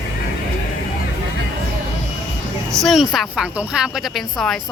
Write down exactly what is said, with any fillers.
ซึ่งฝั่งตรงข้ามก็จะเป็นซอย